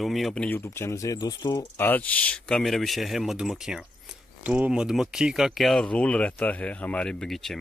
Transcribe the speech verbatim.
रोमी अपने YouTube channel से। दोस्तों आज का मेरा विषय है मधुमक्खियाँ। तो मधुमक्खी का क्या रोल रहता है हमारे बगीचे में।